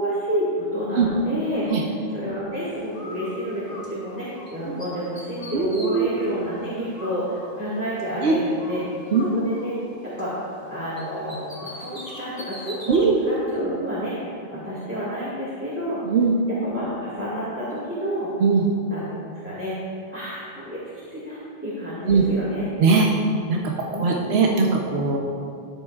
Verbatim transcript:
しいことなうん。ので、ええ。それはね、すごく嬉しいので、こっちもね、喜んで欲しいって思えるようなね、ギフトを考えてあげね。るので、うん。そこでね、やっぱ、あの、ま、損したとかすごい感情はね、渡してはないんですけど、うん。やっぱ、ま、重なった時の、うん。なんていうんですかね、ああ、今月きついなっていう感じでうん。すよね。ね、なんかここはね、なんかこう